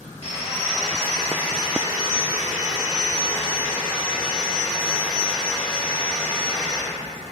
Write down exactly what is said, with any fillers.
(no speech)